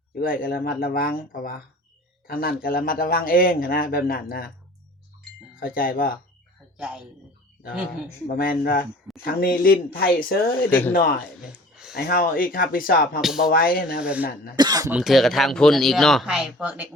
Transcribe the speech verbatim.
เอื้อยก็ระมัดระวังเพราะว่าทางนั้นก็ระมัดระวังเองนะแบบนั้นนะเข้าใจบ่เข้าใจบ่แม่นว่าทางนี้ลิ้นไทยเซ้อเด็กน้อยไอ้เฮาอีกรับผิดชอบเฮาก็บ่ไหวนะแบบนั้นนะมึงเถื่อกระทางพุ่นอีกเนาะให้พวกเด็ก